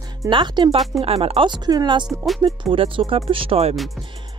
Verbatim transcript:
Nach dem Backen einmal auskühlen lassen und mit Puderzucker bestäuben.